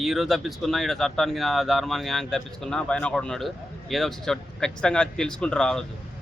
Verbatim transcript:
ఈ రోజు తప్పించుకున్నా ఇక్కడ చట్టానికి ధర్మానికి న్యాయానికి తప్పించుకున్నా పైన కూడా ఉన్నాడు. ఏదో ఒక ఖచ్చితంగా తెలుసుకుంటారు ఆ రోజు.